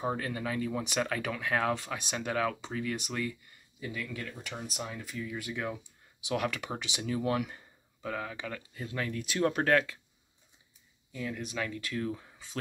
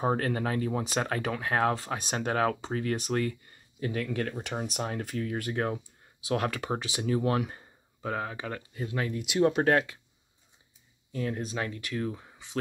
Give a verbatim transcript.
card in the ninety-one set I don't have. I sent that out previously and didn't get it returned signed a few years ago, so I'll have to purchase a new one. But uh, I got it, his ninety-two Upper Deck and his ninety-two Flip